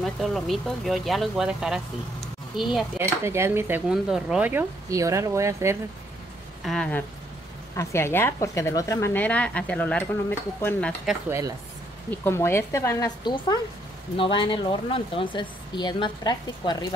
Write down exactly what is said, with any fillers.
Nuestros lomitos yo ya los voy a dejar así. Y así, este ya es mi segundo rollo. Y ahora lo voy a hacer uh, hacia allá, porque de la otra manera hacia lo largo no me cupo en las cazuelas. Y como este va en la estufa, no va en el horno, entonces, y es más práctico arriba.